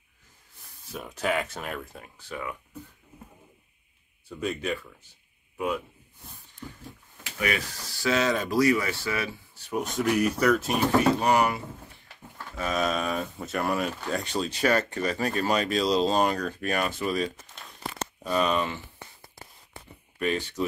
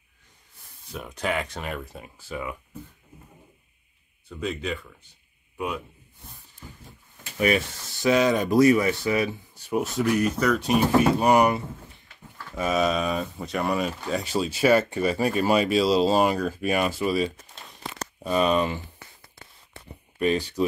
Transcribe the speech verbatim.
So tax and everything. So it's a big difference. But like I said, I believe I said it's supposed to be thirteen feet long, uh, which I'm going to actually check because I think it might be a little longer, to be honest with you. Um, basically